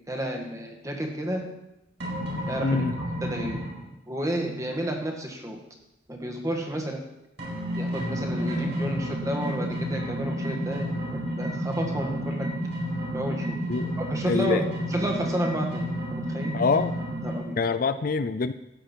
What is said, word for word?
خلع الجاكيت كده، يعرف إن إمم. ده جاي، وإيه بيعملها في نفس الشوط، ما بيصبرش مثلًا ياخد مثلًا يجيب جون الشوط الأول وبعد كده يكمّلوا في الشوط التاني، ده خبطهم بيقول لك في أول شوط، ال الشوط الأول ال الشوط الأول خلصان أربعة اتنين أنت متخيل؟ آه، يا نهار أبيض! كان أربعة اتنين من ضمن